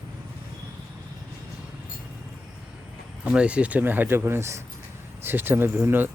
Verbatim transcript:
আমরা এই সিস্টেমে হাইড্রোপনিক্স সিস্টেমে বিভিন্ন